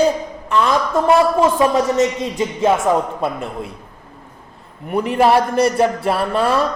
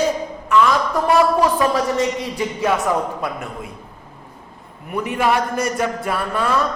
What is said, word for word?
आत्मा को समझने की जिज्ञासा उत्पन्न हुई। मुनिराज ने जब जाना